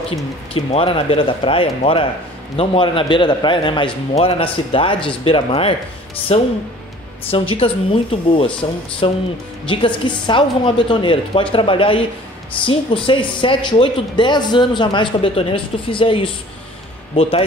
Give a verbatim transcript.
que, que mora na beira da praia, mora, não mora na beira da praia, né, mas mora nas cidades beira-mar, são, são dicas muito boas, são, são dicas que salvam a betoneira. Tu pode trabalhar aí cinco, seis, sete, oito, dez anos a mais com a betoneira se tu fizer isso. Botar